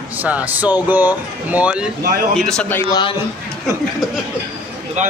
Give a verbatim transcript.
sa Sogo Mall dito sa Taiwan.